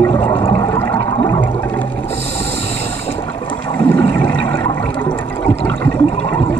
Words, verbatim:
(no speech)